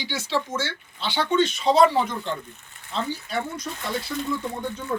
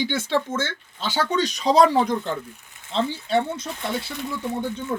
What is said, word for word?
এই টেস্টটা পরে আশা করি সবার নজর কাড়বে। আমি এমন সব কালেকশনগুলো তোমাদের জন্য